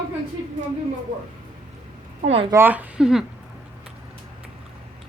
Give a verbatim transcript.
I'm gonna teach you how to do my work. Oh my god.